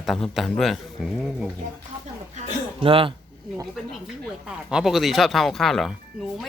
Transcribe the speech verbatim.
ตำส้มตำด้วยโอ้ชอบทำกับข้าวเหรอหนูเป็นผู้หญิงที่ห่วยแตกอ๋อปกติชอบทำกับข้าวเหรอหนูไม่